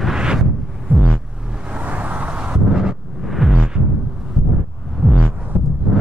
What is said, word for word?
(no speech)